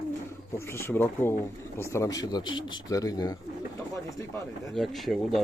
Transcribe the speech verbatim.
No w przyszłym roku postaram się dać cztery, nie? Dokładnie z tej pary, nie? Jak się uda.